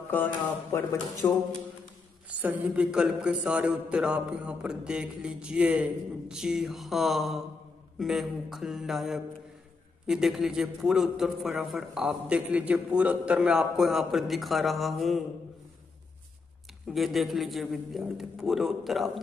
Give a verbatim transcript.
आपका यहाँ पर बच्चों सही विकल्प के सारे उत्तर आप यहाँ पर देख लीजिए। जी हाँ, मैं हूँ खलनायक। ये देख लीजिए पूरे उत्तर, फटाफट आप देख लीजिए पूरा उत्तर मैं आपको यहाँ पर दिखा रहा हूँ। ये देख लीजिए विद्यार्थी, पूरे उत्तर आप